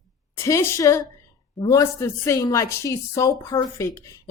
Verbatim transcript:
Tisha wants to seem like she's so perfect